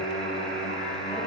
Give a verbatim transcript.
(no speech)